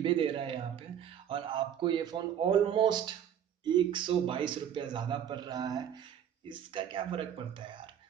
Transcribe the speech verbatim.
भी दे रहा है यहाँ पे, और आपको ये फ़ोन ऑलमोस्ट एक सौ बाईस रुपया ज़्यादा पड़ रहा है। इसका क्या फ़र्क पड़ता है यार।